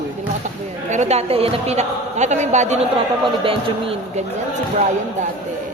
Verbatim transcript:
Hindi makatakbo yan. Pero dati, yan ang pinak... Nakita mo yung body ng tropa mo ni Benjamin. Ganyan si Brian dati.